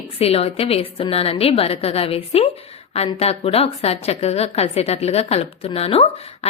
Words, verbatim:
మిక్సీలో అయితే వేస్తున్నానండి. బరకగా వేసి అంతా కూడా ఒకసారి చక్కగా కలిసేటట్లుగా కలుపుతున్నాను.